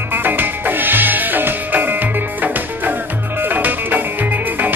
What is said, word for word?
(no speech)